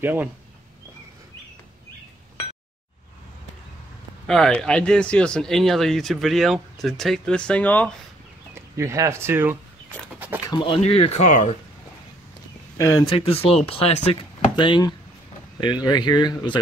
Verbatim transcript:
Got one. Alright, I didn't see this in any other YouTube video. To take this thing off, you have to come under your car and take this little plastic thing right here. It was like